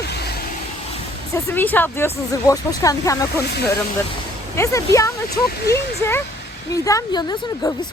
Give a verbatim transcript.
Sesimi inşallah duyuyorsunuzdur. Boş boş kendi kendime konuşmuyorumdur. Neyse bir anda çok yiyince midem yanıyor, sonra gavis